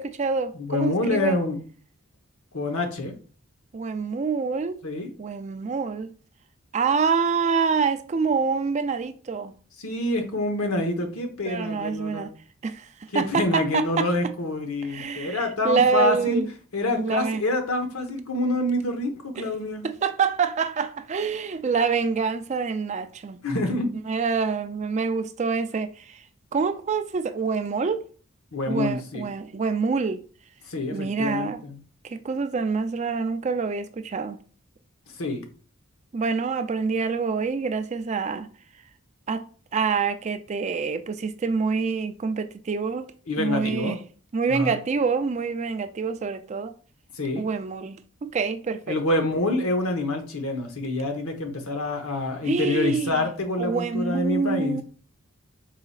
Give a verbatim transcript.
escuchado. ¿Cómo se Huemul es escribe? un- con H, Huemul. ¿sí? Huemul. Ah, es como un venadito. Sí, es como un venadito. Qué Pero pena no que es no venado. lo, qué pena que no lo descubriste. Era tan La, fácil, era la, casi, ve- era tan fácil como un ornitorrinco, Claudia. la venganza de Nacho. Mira, me me gustó ese. ¿Cómo, cómo es ese? ¿Huemol? Huemul, Hue- sí. hue- Huemul. Sí, Mira, efectivamente. qué cosa tan más rara, nunca lo había escuchado. Sí. Bueno, aprendí algo hoy gracias a, a, a que te pusiste muy competitivo, ¿Y vengativo? muy, muy Ajá. vengativo, muy vengativo sobre todo. Sí. Huemul. Ok, El perfecto. huemul es un animal chileno, así que ya tienes que empezar a, a interiorizarte con la cultura de mi país. Huemul.